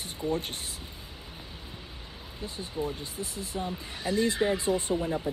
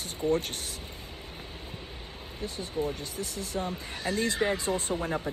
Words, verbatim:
This is gorgeous. This is gorgeous. This is, um, and these bags also went up a